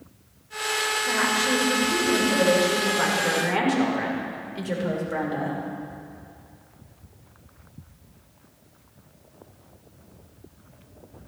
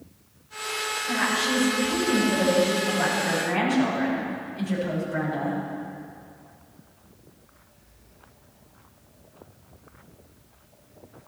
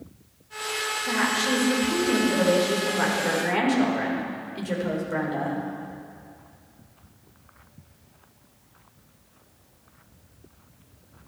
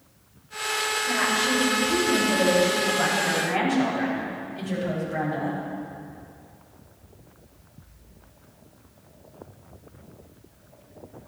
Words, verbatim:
Perhaps she is competing for the wish to collect her grandchildren, interposed Brenda.